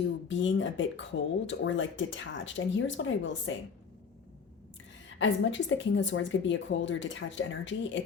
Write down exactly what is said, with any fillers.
being a bit cold or like detached. And here's what I will say. As much as the King of Swords could be a cold or detached energy, it